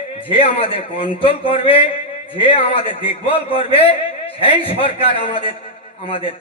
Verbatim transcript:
যে আমাদের কন্ট্রোল করবে, যে আমাদের দেখভাল করবে, সেই সরকার আমাদের আমাদের